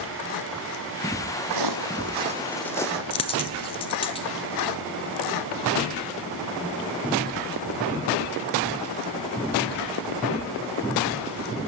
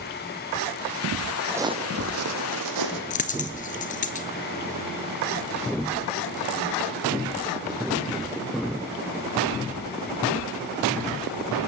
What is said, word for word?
(no speech)